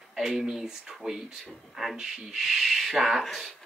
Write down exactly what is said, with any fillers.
Amy's tweet and she shat